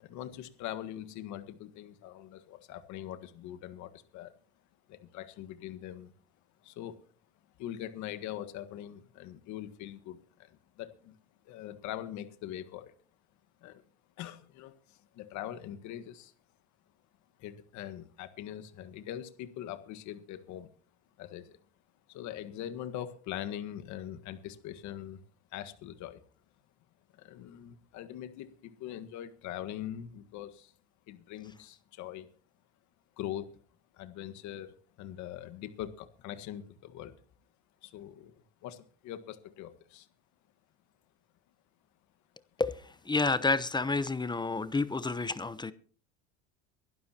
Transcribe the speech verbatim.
And once you travel, you will see multiple things around us, what's happening, what is good and what is bad, the interaction between them. So you will get an idea what's happening and you will feel good. And that uh, travel makes the way for it. And you know, the travel encourages it and happiness, and it helps people appreciate their home, as I said. So the excitement of planning and anticipation adds to the joy, and ultimately people enjoy traveling because it brings joy, growth, adventure, and a deeper co- connection to the world. So what's the, your perspective of this? Yeah, that's the amazing, you know, deep observation of the